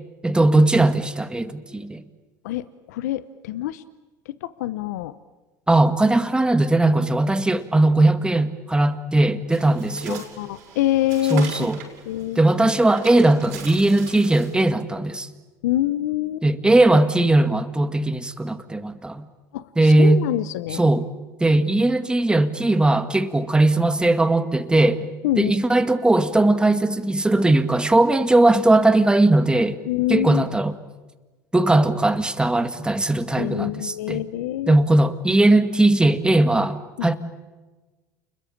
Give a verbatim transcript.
えっと、どちらでした？ A と T で。え、これ出まし、出たかな？あ、お金払わないと出ないかもしれない。私、あの、ごひゃくえん払って出たんですよ。あ、えー、そうそう。で、私は A だったんです。イーエヌティージェー の A だったんです。うーん。で、A は T よりも圧倒的に少なくて、また。あ、そうなで、んですね。そう。で、イーエヌティージェー の T は結構カリスマ性が持ってて、で、うん。意外とこう人も大切にするというか、表面上は人当たりがいいのうで、結構なんん。だろう、部下とかに慕われてたりするタイプなんですって。でもこの イーエヌティージェーエー は、は